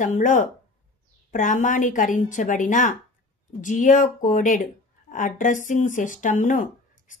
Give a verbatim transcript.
భారతదేశంలో ప్రామాణీకరించబడిన Jio coded addressing సిస్టమ్ను